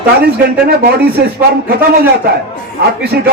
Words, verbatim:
चालीस घंटे में बॉडी से स्पर्म खत्म हो जाता है। आप किसी